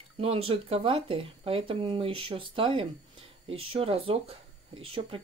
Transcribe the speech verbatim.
Но он жидковатый, поэтому мы еще ставим еще разок, еще